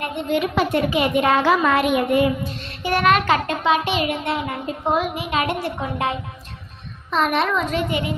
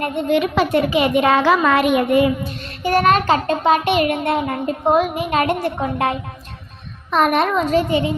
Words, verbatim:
எனது விருப்பத்திற்கு எதிராக மாறியது. இதனால் கட்டுப்பாட்டை இழந்த நண்டு போல் நீ நடந்து கொண்டாய். ஆனால் ஒன்றை தெரிந்து